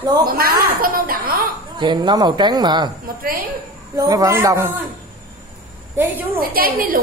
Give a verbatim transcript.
Luộc mà màu không màu đỏ. Thì nó màu trắng mà. Màu trắng. Luộc nó vẫn đồng. Đi chú luộc. Trắng đi luộc.